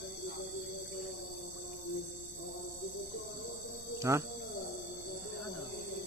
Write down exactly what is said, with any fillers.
Hah?